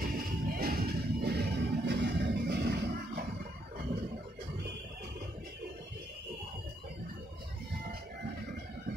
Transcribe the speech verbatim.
(no speech)